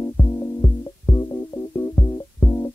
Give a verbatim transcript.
(no speech)